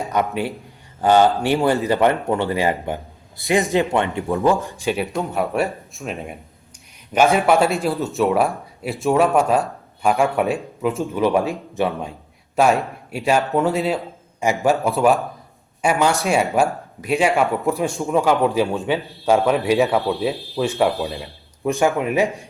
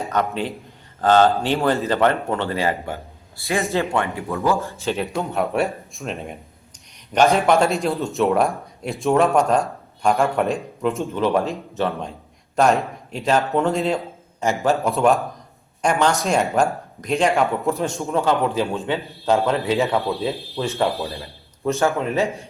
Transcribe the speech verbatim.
আপনি নিম অয়েল দিতে পারেন পনেরো দিনে একবার। শেষ যে পয়েন্টটি বলবো সেটা একটু ভালো করে শুনে নেবেন। গাছের পাতাটি যেহেতু চৌড়া, এই চৌড়া পাতা থাকার ফলে প্রচুর ধুলোবালি জন্মায়, তাই এটা পনেরো দিনে একবার অথবা এক মাসে একবার ভেজা কাপড়, প্রথমে শুকনো কাপড় দিয়ে মুছবেন, তারপরে ভেজা কাপড় দিয়ে পরিষ্কার করে নেবেন। পরিষ্কার করে নিলে